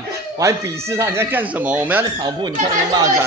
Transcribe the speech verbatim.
我还鄙视他，你在干什么？我们要去跑步，你穿那个蚂蚱。